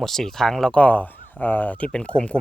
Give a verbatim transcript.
หมดสี่ครั้งแล้วก็ที่เป็นคุมคุม